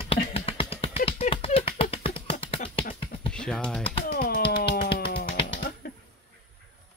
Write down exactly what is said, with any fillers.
Shy.